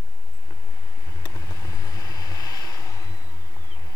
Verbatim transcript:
(no speech)